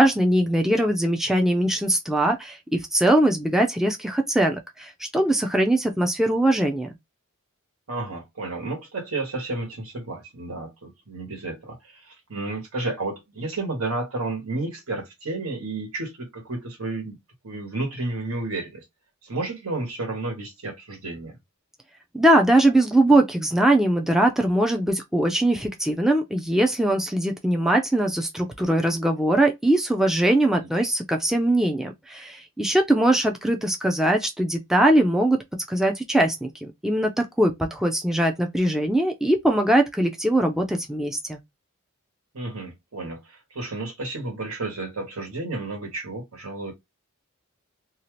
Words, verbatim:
Важно не игнорировать замечания меньшинства и в целом избегать резких оценок, чтобы сохранить атмосферу уважения. Ага, понял. Ну, кстати, я со всем этим согласен, да, тут не без этого. М, Скажи, а вот если модератор, он не эксперт в теме и чувствует какую-то свою такую внутреннюю неуверенность, сможет ли он все равно вести обсуждение? Да, даже без глубоких знаний модератор может быть очень эффективным, если он следит внимательно за структурой разговора и с уважением относится ко всем мнениям. Еще ты можешь открыто сказать, что детали могут подсказать участники. Именно такой подход снижает напряжение и помогает коллективу работать вместе. Угу, понял. Слушай, ну спасибо большое за это обсуждение, много чего, пожалуй,